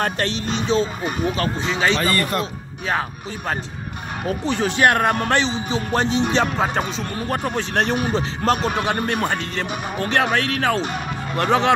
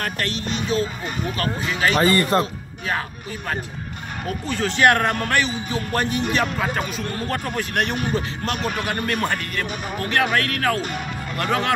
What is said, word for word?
ata ilindo okuoka kuhenga ika ya kuipati okusho shara mama yunjo ngwanji njapata kushungu ngwatopo shina yongundwe makotoka nime muhalije ongea baili nawo